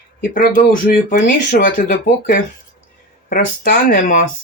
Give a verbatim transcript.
І продовжую помішувати, допоки розтане маса.